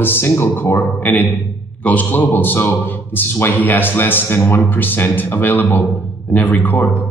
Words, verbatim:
a single core and it goes global. So this is why he has less than one percent available in every core.